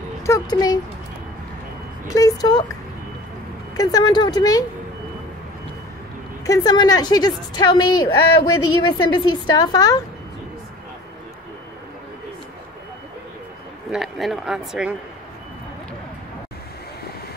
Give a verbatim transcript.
Talk to me. Please talk. Can someone talk to me? Can someone actually just tell me uh, where the U S Embassy staff are? No, they're not answering.